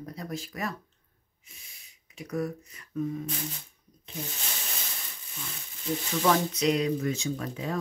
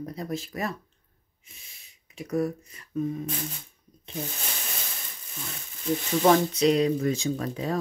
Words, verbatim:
한번 해보시고요. 그리고 음, 이렇게 어, 이 두 번째 물 준 건데요.